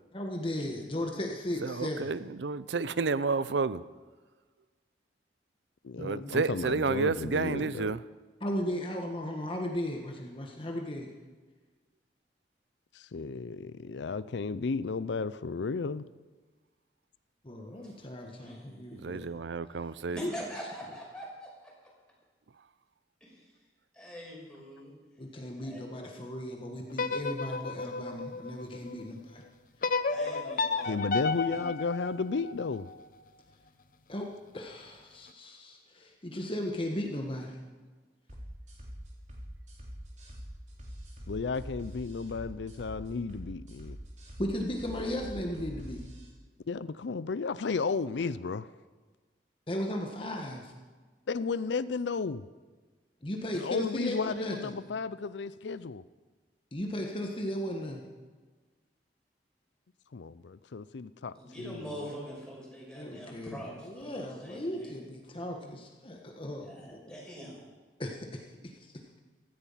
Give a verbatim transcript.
How we did? Georgia Tech six. So, okay, Georgia Tech in that motherfucker. Georgia Tech said so they gonna get us a game this year. How we did? How, hold on, how we did? What's it, what's it, how we did? Shit, y'all can't beat nobody for real. Well, I'm tired of saying you. They just want to have a conversation. Hey, bro. We can't beat nobody for real, but we beat everybody but Alabama, and then we can't beat nobody. Yeah, but that's who y'all gonna have to beat, though. Oh, you just said we can't beat nobody. Well, y'all can't beat nobody that y'all need to beat, then. We just beat somebody else that we need to beat. Yeah, but come on, bro. Y'all play Ole Miss, bro. They was number five. They wasn't nothing, though. You played Tennessee. The only reason why they was number five because of their schedule. You played Tennessee, they wasn't nothing. Come on, bro. Tennessee the top. Get them motherfucking folks, they got damn props. Yeah, man, you can be talking. Uh, damn.